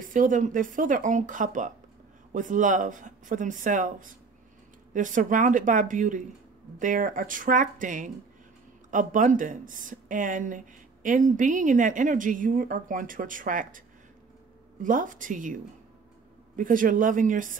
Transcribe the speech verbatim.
fill them, they fill their own cup up with love for themselves. They're surrounded by beauty. They're attracting abundance. And in being in that energy, you are going to attract love to you because you're loving yourself.